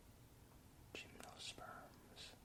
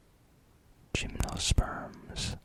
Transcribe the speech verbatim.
Gymnosperms.